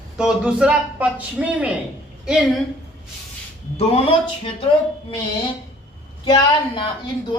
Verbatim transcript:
तो दूसरा पश्चिमी में इन दोनों क्षेत्रों में क्या ना इन दोनों